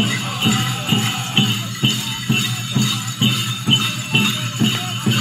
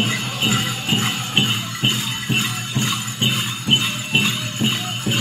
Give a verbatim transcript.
(no speech)